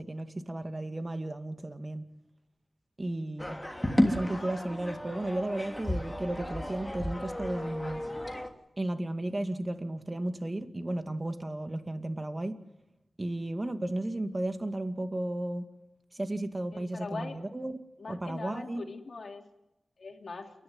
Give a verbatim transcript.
que no exista barrera de idioma ayuda mucho también. Y, y son culturas similares. Pero bueno, yo la verdad que, que lo que te decía antes, nunca he estado en, en Latinoamérica, es un sitio al que me gustaría mucho ir. Y bueno, tampoco he estado, lógicamente, en Paraguay. Y bueno, pues no sé si me podrías contar un poco si has visitado países a tu alrededor o Paraguay. Más que nada el turismo es, es más